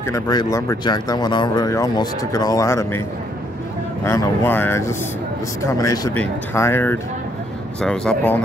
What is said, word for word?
Gonna braid lumberjack, that one already almost took it all out of me. I don't know why. I just this combination of being tired, so I was up all night.